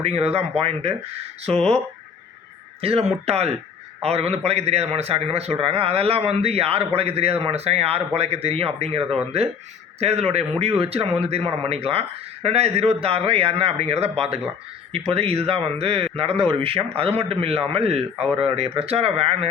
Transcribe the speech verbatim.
அப்படிங்கிறது தான் point. So இதில் முட்டாள், அவருக்கு வந்து பிழைக்க தெரியாத மனுஷன் அப்படிங்கிற மாதிரி சொல்கிறாங்க. அதெல்லாம் வந்து யார் பிழைக்க தெரியாத மனுஷன், யார் பிழைக்க தெரியும் அப்படிங்கிறத வந்து தேர்தலுடைய முடிவு வச்சு நம்ம வந்து தீர்மானம் பண்ணிக்கலாம். ரெண்டாயிரத்தி இருபத்தாறில் என்ன அப்படிங்கிறத பார்த்துக்கலாம். இப்போதைக்கு இதுதான் வந்து நடந்த ஒரு விஷயம். அது மட்டும் இல்லாமல் அவருடைய பிரச்சார வேனு